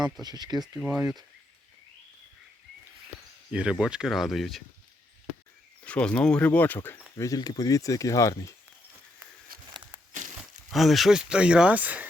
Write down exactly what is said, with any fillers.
Пташечки співають. І грибочки радують. Що, знову грибочок? Ви тільки подивіться, який гарний. Але щось в той раз